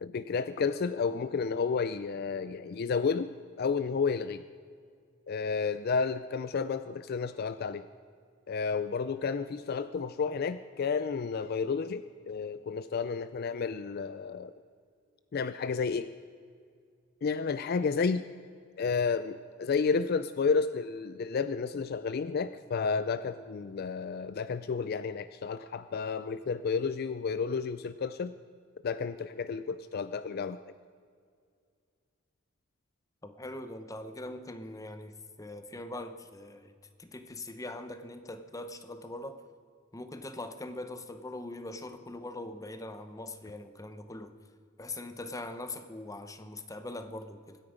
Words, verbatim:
البنكرياتيك كانسر، او ممكن ان هو يعني يزوده او ان هو يلغيه. ده اللي كان مشروع البانثروماتكس اللي انا اشتغلت عليه. وبرده كان في اشتغلت مشروع هناك كان فيرولوجي، كنا اشتغلنا ان احنا نعمل نعمل حاجه زي ايه نعمل حاجه زي زي ريفرنس فيروس لللاب للناس اللي شغالين هناك. فده كان ده كان شغل يعني هناك، اشتغلت حبه موليكولر بيولوجي وفيرولوجي وسيل كلتشر. ده كانت الحاجات اللي كنت اشتغلتها في الجامعه هناك. طب حلو ده. انت على كده ممكن يعني في فيما بعد تكتب في السي في عندك ان انت طلعت اشتغلت بره، ممكن تطلع تكمل بقية دراستك بره ويبقى شغلك كله بره وبعيدا عن مصر يعني والكلام ده كله، بحيث ان انت تساعد على نفسك وعشان مستقبلك برضه وكده.